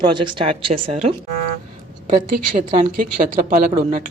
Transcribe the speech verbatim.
Project start చేశారు. ప్రతి క్షేత్రానికి క్షేత్రపాలకుడు ఉన్నట్లు